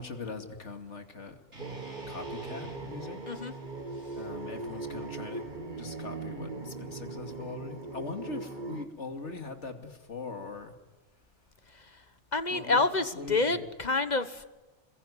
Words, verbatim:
much of it has become like a copycat music. Mm-hmm. Um, everyone's kind of trying to just copy what's been successful already. I wonder if we already had that before. Or I mean, Elvis did kind of